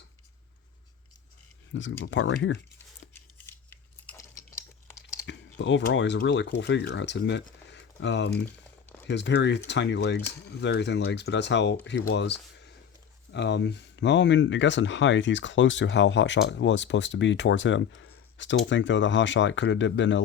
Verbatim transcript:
This little part right here. But overall, he's a really cool figure, I have to admit. Um, he has very tiny legs, very thin legs, but that's how he was. Um, well, I mean, I guess in height, he's close to how Hotshot was supposed to be towards him. Still think, though, that Hotshot could have been a